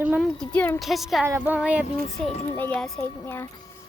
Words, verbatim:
Gidiyorum. Keşke arabaya binseydim de gelseydim ya.